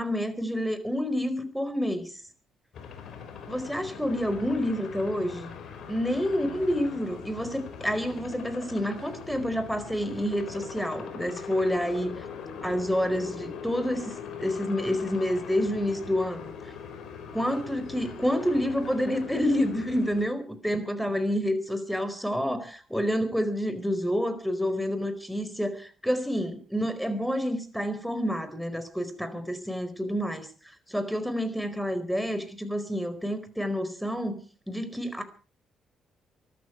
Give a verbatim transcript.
a meta de ler um livro por mês. Você acha que eu li algum livro até hoje? Nenhum livro. E você, aí você pensa assim, mas quanto tempo eu já passei em rede social? Né? Se for olhar aí as horas de todos esses, esses, esses meses, desde o início do ano, quanto, que, quanto livro eu poderia ter lido, entendeu? O tempo que eu tava ali em rede social só olhando coisa de, dos outros, ou vendo notícia. Porque assim, no, é bom a gente estar informado, né, das coisas que tá acontecendo e tudo mais. Só que eu também tenho aquela ideia de que, tipo assim, eu tenho que ter a noção de que a